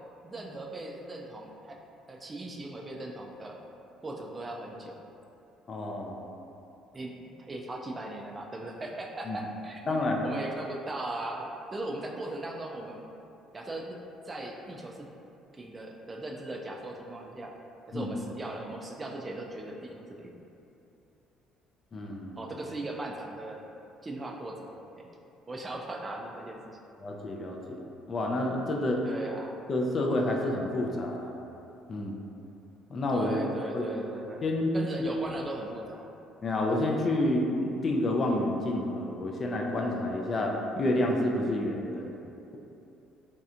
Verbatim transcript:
任何被认同，呃，奇异行为被认同的过程都要很久。哦。你也超几百年了嘛，对不对？嗯，当然。我们也看不到啊，就是我们在过程当中，我们假设在地球是平的的认知的假说情况之下，可是我们死掉了，我们死掉之前都觉得地球是平的。嗯。哦，这个是一个漫长的进化过程。我想要传达的这件事情。了解了解，哇，那真的，对啊，这社会还是很复杂。嗯，那我对对对先跟人有关的都很复杂。哎呀，我先去定个望远镜，我先来观察一下月亮是不是圆的。